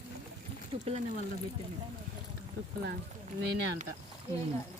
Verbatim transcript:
కుక్కలనే వల్ల పెట్టింది కుక్కల నేనే అంట